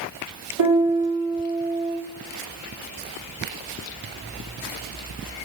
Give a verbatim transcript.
(no speech)